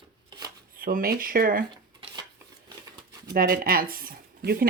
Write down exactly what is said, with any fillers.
So make sure that it adds. You can